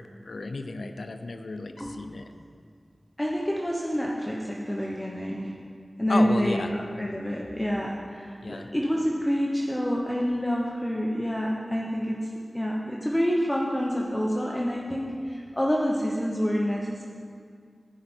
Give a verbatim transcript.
or anything like that. I've never like seen it. I think it was on Netflix at the beginning, and Oh then well, they got yeah, rid of it. Yeah, yeah. it was a great show. I love her. Yeah, I think it's yeah, it's a very fun concept also, and I think all of the seasons were necessary.